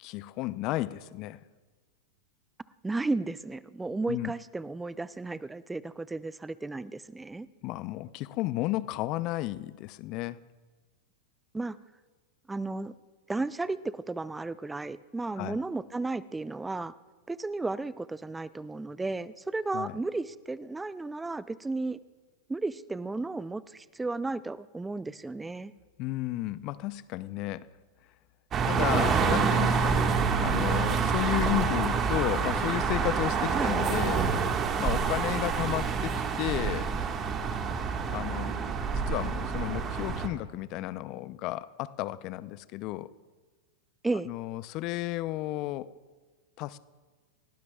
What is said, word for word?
基本ないですね。あ、ないんですね。もう思い返うん。しても思い出せないぐらい贅沢は全然されてないんですね。まあ、もう基本物買わないですね。まあ、あの、断捨離って言葉もあるぐらい、まあ、はい。物持たないっていうのは、別に悪いことじゃないと思うので、それがはい。無理してないのなら、別に無理して物を持つ必要はないと思うんですよね。うーん、ま、確かにね。ただ、あの、そういう意味で言うと、ま、そういう生活をしてきたので、ま、お金が貯まってきて、あの、実はもうその目標金額みたいなのがあったわけなんですけど、ええ。あの、それをたす